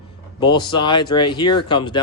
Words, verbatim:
Both sides right here comes down